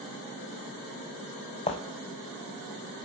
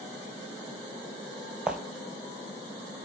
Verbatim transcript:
(no speech)